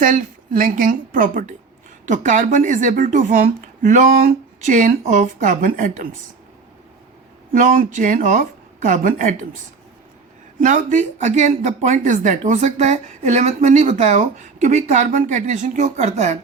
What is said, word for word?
self-linking property. तो carbon is able to form long chain of carbon atoms. Long chain of carbon atoms. Now the again the point is that हो सकता है eleventh में नहीं बताया हो कि भाई कार्बन कैटिनेशन क्यों करता है.